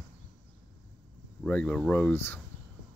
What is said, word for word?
regular rose